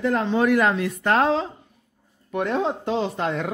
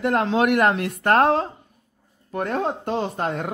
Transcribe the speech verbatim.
El amor y la amistad, por eso todo está de rojo.